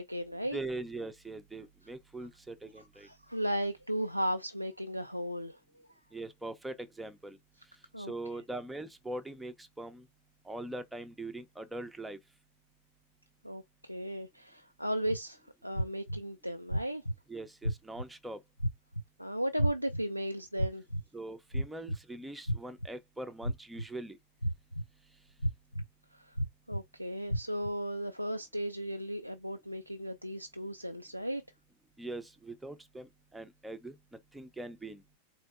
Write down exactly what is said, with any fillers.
again, right? They yes, yes, they make full set again, right? Like two halves making a whole. Yes, perfect example. So Okay. the male's body makes sperm all the time during adult life. Okay. Always uh, making them, right? Yes, yes, non-stop. Uh, what about the females then? So females release one egg per month usually. Okay, so the first stage really about making uh, these two cells, right? Yes, without sperm and egg, nothing can be in.